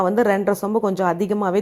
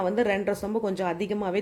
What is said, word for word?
வந்து ரெண்டரை சொம்பு கொஞ்சம் அதிகமாகவே